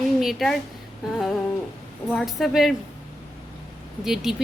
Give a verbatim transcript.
আমি মেয়েটার হোয়াটসঅ্যাপের যে ডিপি